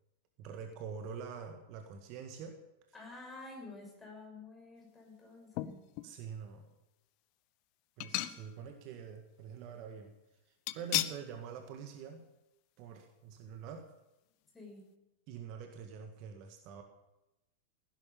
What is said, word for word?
recobro la, la conciencia. Ay, no estaba muerta entonces. Sí, no. Pues se supone que por ese lado era bien. Pero entonces llamó a la policía por el celular. Sí. Y no le creyeron que la estaba